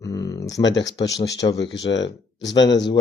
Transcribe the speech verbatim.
w mediach społecznościowych, że z Wenezueli